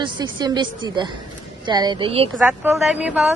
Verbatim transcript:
seksen besh deydi. Jaraydi. Екі зат болды, ами бала.